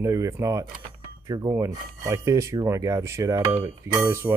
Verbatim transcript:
new. If not, if you're going like this, you're going to gouge the shit out of it. If you go this way,